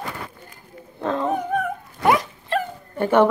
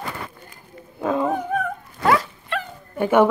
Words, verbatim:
No. Ikaw